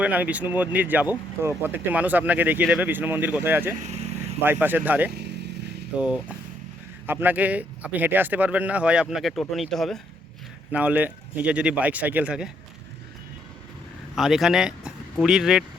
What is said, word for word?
আমি বিষ্ণু মন্দির যাব, তো প্রত্যেকটি মানুষ আপনাকে দেখিয়ে দেবে বিষ্ণু মন্দির কোথায় আছে, বাইপাসের ধারে। তো আপনাকে আপনি হেঁটে আসতে পারবেন না, হয় আপনাকে টোটো নিতে হবে, না হলে নিজের যদি বাইক সাইকেল থাকে। আর এখানে কুড়ির রেট